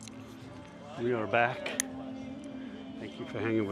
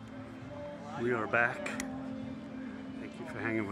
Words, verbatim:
We are back. Thank you for hanging with